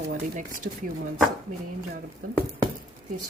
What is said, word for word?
అది next few months మీరు ఏం జాగ్రత్తలు తీసుకో